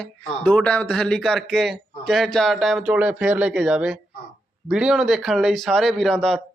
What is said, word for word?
ਦੋ ਟਾਈਮ ਤਸੱਲੀ ਕਰਕੇ ਚਾਹੇ ਚਾਰ ਟਾਈਮ ਚੋਲੇ ਫੇਰ ਲੈ ਕੇ ਜਾਵੇ। ਵੀਡੀਓ ਨੂੰ ਦੇਖਣ ਲਈ ਸਾਰੇ ਵੀਰਾਂ ਦਾ